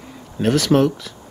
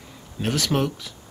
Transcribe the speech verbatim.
Never smoked.